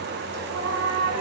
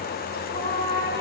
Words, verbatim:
(no speech)